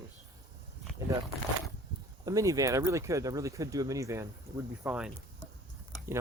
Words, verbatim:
And uh, a minivan, I really could, I really could do a minivan. It would be fine.